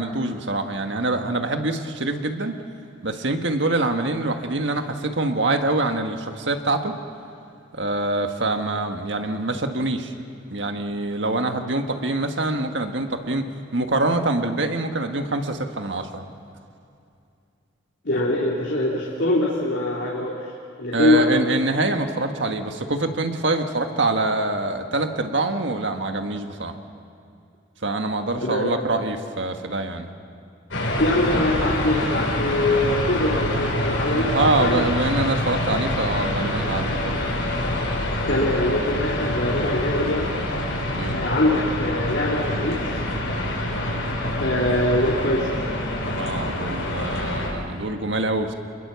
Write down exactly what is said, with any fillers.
عملتوش بصراحه يعني. انا انا بحب يوسف الشريف جدا، بس يمكن دول العملين الوحيدين اللي انا حسيتهم بعاد قوي عن الشخصيه بتاعته. آه فما يعني ما شدونيش يعني. لو انا هديهم تقييم مثلا ممكن اديهم تقييم مقارنه بالباقي ممكن اديهم خمسة ستة من عشرة. يعني انت شفتهم بس ما عجبكش؟ آه النهايه ما اتفرجتش عليه، بس كوفيد خمسة وعشرين اتفرجت على ثلاث ارباعه ولا ما عجبنيش بصراحه، فانا ما اقدرش اقول لك رايي في في ده يعني. اه بما ان انا اتفرجت عليه ف دول جمال قوي.